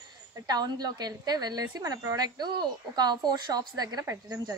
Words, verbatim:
టౌన్లోకి వెళ్తే వెళ్ళేసి మన ప్రోడక్ట్ ఒక ఫోర్ షాప్స్ దగ్గర పెట్టడం జరిగింది.